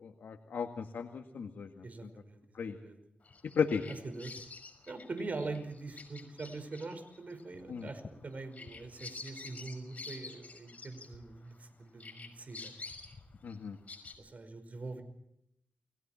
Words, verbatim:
a- alcançarmos onde estamos hoje, não é? Portanto, acho que foi Exatamente, por aí. exatamente. E para ti? É sem dúvida. Não, para mim, além de disso tudo que já mencionaste, também foi, eh, Hum, acho que também o a ci a ciência evoluiu muito foi, eh, em termos de medici de me medicina. uhum, Ou seja, o desenvolvimento